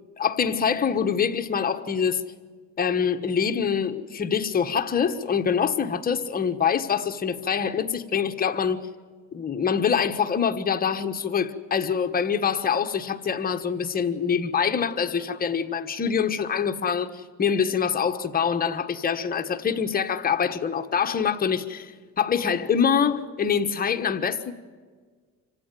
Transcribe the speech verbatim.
ab dem Zeitpunkt, wo du wirklich mal auch dieses ähm, Leben für dich so hattest und genossen hattest und weißt, was das für eine Freiheit mit sich bringt, ich glaube, man man will einfach immer wieder dahin zurück. Also bei mir war es ja auch so, ich habe es ja immer so ein bisschen nebenbei gemacht. Also ich habe ja neben meinem Studium schon angefangen, mir ein bisschen was aufzubauen. Dann habe ich ja schon als Vertretungslehrkraft gearbeitet und auch da schon gemacht. Und ich habe mich halt immer in den Zeiten am besten